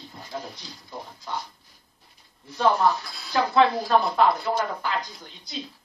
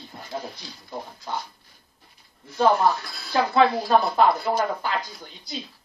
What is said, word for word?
那个剂子都很大，你知道吗？像块木那么大的，用那个大剂子一剂，